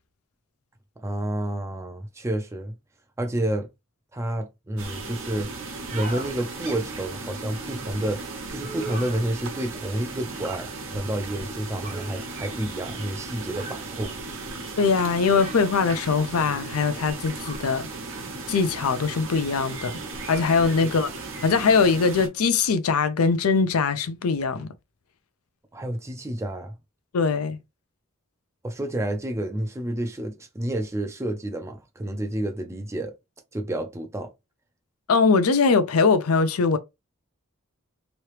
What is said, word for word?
啊，确实，而且它，嗯，就是人的那个过程，好像不同的，就是不同的纹身师对同一个图案纹到一个人身上，好像还还不一样，那个细节的把控。对呀，因为绘画的手法还有他自己的技巧都是不一样的，而且还有那个，好像还有一个叫机器扎跟针扎是不一样的。还有机器扎啊。对，我说起来，这个你是不是对设，你也是设计的嘛？可能对这个的理解就比较独到。嗯，我之前有陪我朋友去纹